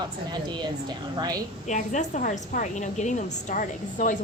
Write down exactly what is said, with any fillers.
and ideas down, right? Yeah, because that's the hardest part, you know, getting them started, because it's always